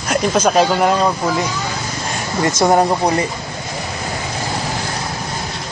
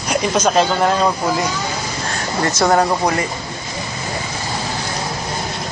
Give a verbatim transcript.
Yung pasakay ko na lang magpuli. Diretso na lang ko puli.